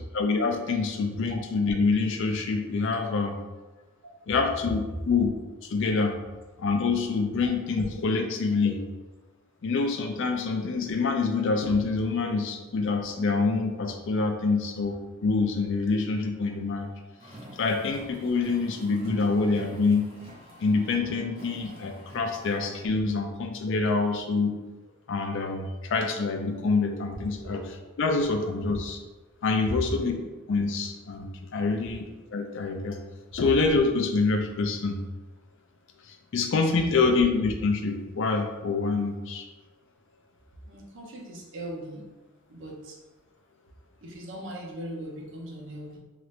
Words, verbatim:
and we have things to bring to the relationship. We have uh, we have to grow together and also bring things collectively. You know, sometimes some things a man is good at some things, a woman is good at their own particular things or roles in the relationship or in the marriage. So I think people really need to be good at what they are doing, independently, like craft their skills and come together also and um, try to like become better and things like that. That's just what I'm just. And you've also made points, and I really like the idea. So let's just go to the next question. Is conflict healthy in relationship? Why or why not? Mm, conflict is healthy, but if it's not managed very well, it becomes unhealthy.